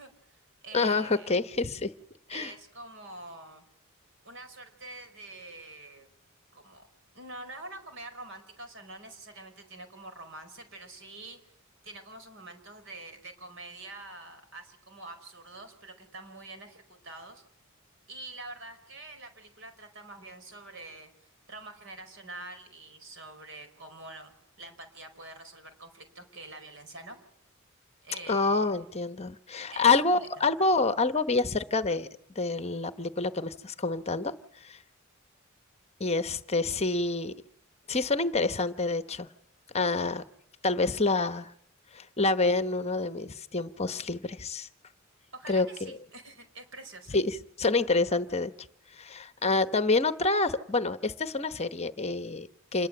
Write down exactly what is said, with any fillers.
Ah, ok, eh, sí. que es como una suerte de, como, no, no es una comedia romántica, o sea, no necesariamente tiene como romance, pero sí tiene como sus momentos de, de comedia así como absurdos, pero que están muy bien ejecutados. Y la verdad es que la película trata más bien sobre trauma generacional y sobre cómo la empatía puede resolver conflictos que la violencia no. Oh, Eh, entiendo. es muy Algo, bonita. algo, algo vi acerca de, de la película que me estás comentando. Y este sí, sí suena interesante, de hecho. Ah, tal vez la, la vea en uno de mis tiempos libres. Ojalá Creo que sí, que es preciosa. sí, suena interesante, de hecho. Ah, también otra, bueno, esta es una serie eh, que